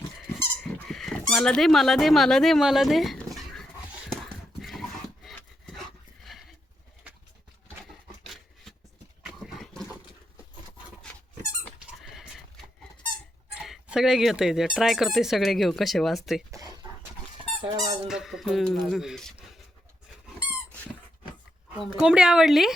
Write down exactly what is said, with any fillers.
मला दे मला दे मला दे मला दे. सगळे घेतोय ते, ट्राय करतोय सगळे घेऊ कसे वाजते. कोंबडी आवडली.